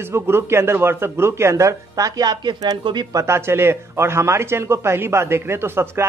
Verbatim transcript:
Facebook group के अंदर, WhatsApp group के अंदर, ताकि आपके फ्रेंड को भी पता चले। और हमारे चैनल को पहली बार देख रहे हैं तो सब्सक्राइब